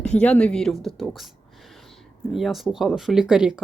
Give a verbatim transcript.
Я не вірю в детокс. Я слухала, що лікарі